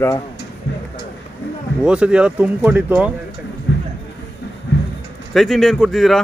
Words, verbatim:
ಹೋದ ಸತಿ ಎಲ್ಲ ತುಂಬಿಕೊಂಡಿತ್ತು. ಕೈ ತಿಂಡಿ ಏನು ಕೊಡ್ತಿದ್ದೀರಾ?